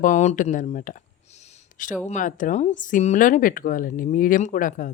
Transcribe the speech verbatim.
బాగుంటుందన్నమాట. స్టవ్ మాత్రం సిమ్లోనే పెట్టుకోవాలండి, మీడియం కూడా కాదు.